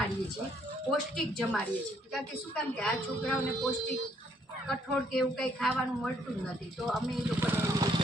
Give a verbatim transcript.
જમાડીએ છીએ, પૌષ્ટિક જમાડીએ છીએ, કારણ કે શું કામ કે આ છોકરાઓને પૌષ્ટિક કઠોળ કે એવું કંઈ ખાવાનું મળતું જ નથી, તો અમે એ લોકોને